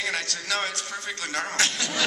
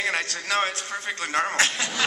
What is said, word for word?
And I said, no, it's perfectly normal.